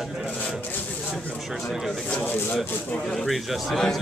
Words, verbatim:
I'm sure it's like a big readjusted.